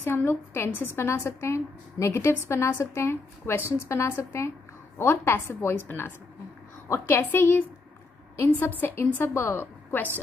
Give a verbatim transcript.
से हम लोग टेंसेस बना सकते हैं, नेगेटिव्स बना सकते हैं, क्वेश्चंस बना सकते हैं और पैसिव वॉइस बना सकते हैं। और कैसे ये इन सब से इन सब क्वेश्चन